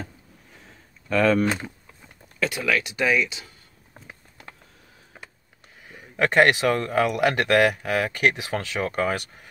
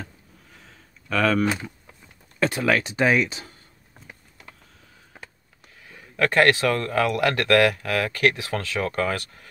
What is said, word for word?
um, at a later date. Okay, so I'll end it there. Uh, keep this one short, guys.